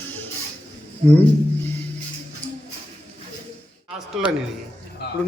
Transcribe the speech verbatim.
హాస్టల్లో నేను ఇప్పుడు